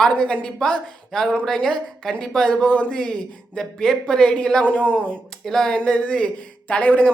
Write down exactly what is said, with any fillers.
பாருங்க. கண்டிப்பாக யார் விளம்புறாங்க கண்டிப்பாக இது போக வந்து இந்த பேப்பர் ஐடியெல்லாம் கொஞ்சம் எல்லாம் என்ன இது தலைவருங்க